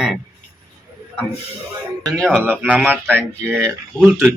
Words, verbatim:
হ্যাঁ হলফনামার তাই যে ভুল তথ্য